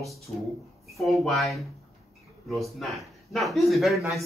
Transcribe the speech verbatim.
to four y plus nine. Now, this is a very nice